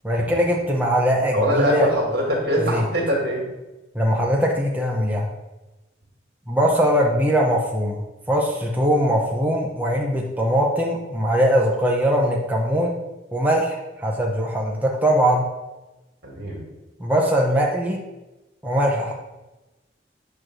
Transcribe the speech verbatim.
وبعد كده جبت معلقة هو انا الاول كبيرة حضرتك كده زيت. حطيت قد ايه؟ لما حضرتك تيجي تعمل يعني بصلة كبيرة مفروم، فص ثوم مفروم، وعلبة طماطم، ومعلقة صغيرة من الكمون، وملح حسب ذوق حضرتك طبعا. تمام. بصل مقلي، وملح.